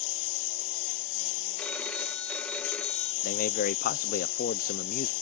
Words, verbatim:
They may very possibly afford some amusement.